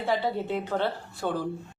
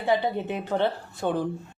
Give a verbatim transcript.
बटाटा घेते परत सोडून.